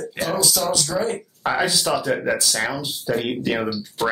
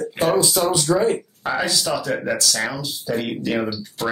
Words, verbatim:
Yeah. That was that was great. I just thought that that sound that he, you know, the